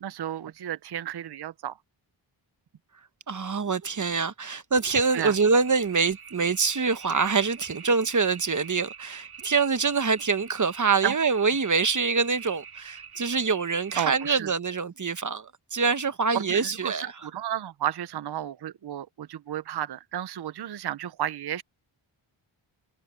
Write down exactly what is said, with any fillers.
那时候我记得天黑的比较早。啊，我天呀，那听对啊。我觉得那你没没去滑还是挺正确的决定，听上去真的还挺可怕的。因为我以为是一个那种就是有人哦，看不是。着的那种地方，居然是滑哦，对，如野雪。果是普通的那种滑雪场的话，我会我我就不会怕的，当时我就是想去滑野